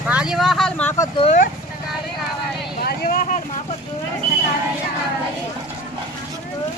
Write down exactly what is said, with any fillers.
బాల్యవాహాలు మాకొద్దు, బాల్యవాహాలు మాకొద్దు.